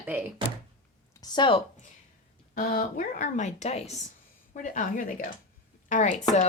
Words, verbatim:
They. So, uh, where are my dice? Where did, oh, here they go. All right, so